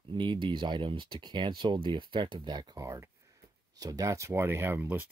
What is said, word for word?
need these items to cancel the effect of that card. So that's why they have them listed